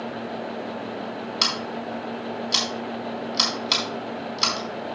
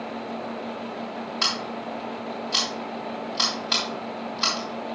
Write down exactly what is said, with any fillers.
(no speech)